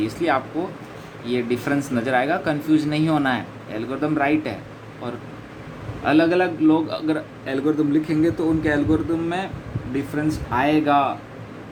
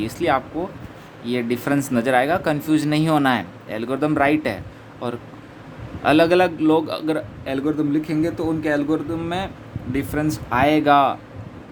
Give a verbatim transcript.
इसलिए आपको ये डिफरेंस नज़र आएगा, कंफ्यूज नहीं होना है। एल्गोरिदम राइट है और अलग अलग लोग अगर एल्गोरिदम लिखेंगे तो उनके एल्गोरिदम में डिफरेंस आएगा।